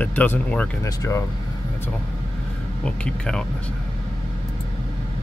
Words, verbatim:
that doesn't work in this job. That's all. We'll keep count.